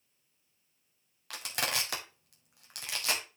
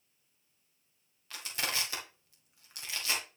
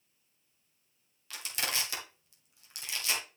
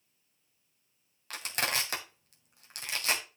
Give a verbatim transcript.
(no speech)